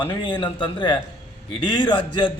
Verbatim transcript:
ಮನವಿ ಏನಂತಂದರೆ ಇಡೀ ರಾಜ್ಯಾದ್ಯಂತ